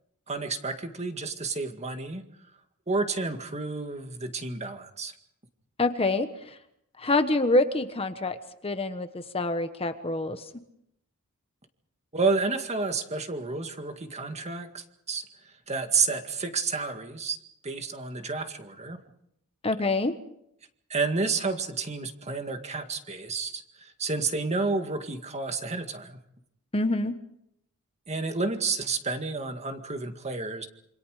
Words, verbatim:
unexpectedly just to save money or to improve the team balance. Okay. How do rookie contracts fit in with the salary cap rules? Well, the N F L has special rules for rookie contracts that set fixed salaries based on the draft order. Okay. And this helps the teams plan their cap space since they know rookie costs ahead of time. Mm-hmm. And it limits the spending on unproven players